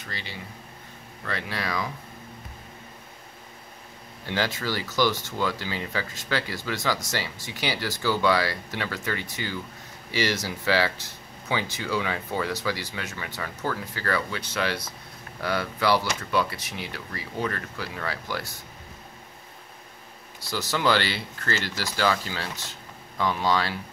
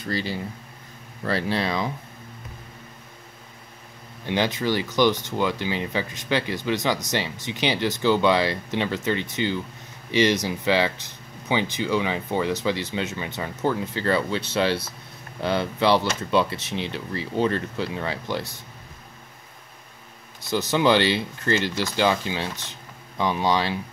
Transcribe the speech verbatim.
reading right now, and that's really close to what the manufacturer spec is, but it's not the same. So you can't just go by the number thirty-two is in fact zero point two zero nine four. That's why these measurements are important to figure out which size uh, valve lifter buckets you need to reorder to put in the right place. So somebody created this document online